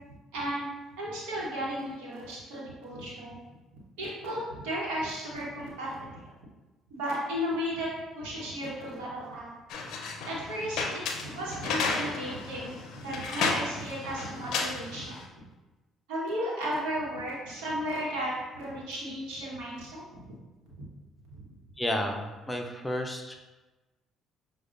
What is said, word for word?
and I'm still getting used to the culture. People there are super competitive, but in a way that pushes you to level up. At first, it was intimidating, but now I see it as motivation. Have you ever worked somewhere that really changed your mindset? Yeah, my first